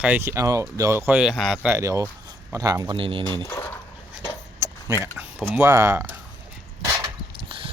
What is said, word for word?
ใครเอาเดี๋ยวค่อยหาก็ได้เดี๋ยวมาถามคนนี้นี่นี่เนี่ยผมว่า